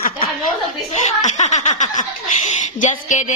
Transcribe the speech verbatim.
Just kidding.